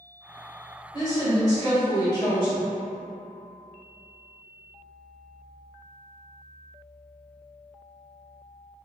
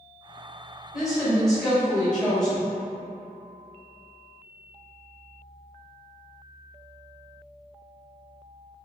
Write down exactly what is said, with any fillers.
This had been skillfully chosen.